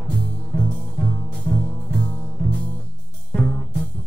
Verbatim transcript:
(no speech)